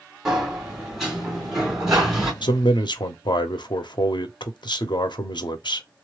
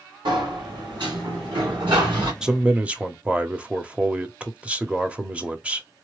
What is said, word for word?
Some minutes went by before Folliot took the cigar from his lips.